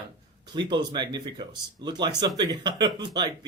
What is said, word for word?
Clipos Magnificos. Looked like something out of like the